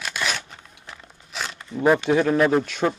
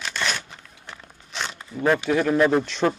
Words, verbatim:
Love to hit another trip